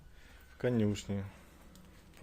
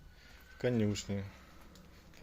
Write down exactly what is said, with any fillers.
в конюшне.